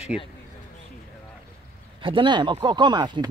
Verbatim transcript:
Sír. Hát de nem, a kamásnyit